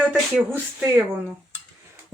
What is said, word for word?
Отаке густе воно.